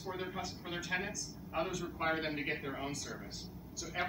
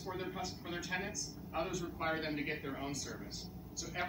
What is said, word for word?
for their, for their tenants. Others require them to get their own service. So